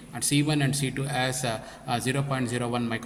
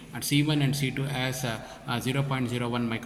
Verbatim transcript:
and C one and C two as uh, uh, zero point zero one micron